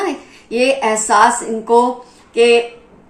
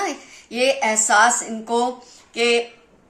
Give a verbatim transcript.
ये एहसास इनको कि